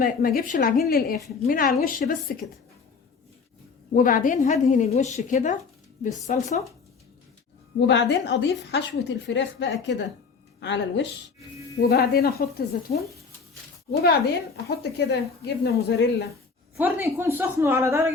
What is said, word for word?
ما اجيبش العجين للاخر، من على الوش بس كده. وبعدين هدهن الوش كده بالصلصه، وبعدين اضيف حشوه الفراخ بقى كده على الوش، وبعدين احط الزيتون، وبعدين احط كده جبنه موزاريلا. فرن يكون سخن وعلى درجه